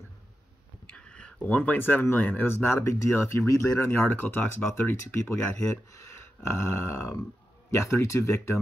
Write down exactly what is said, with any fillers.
one point seven million. It was not a big deal. If you read later in the article, it talks about thirty-two people got hit. Um, yeah, thirty-two victims.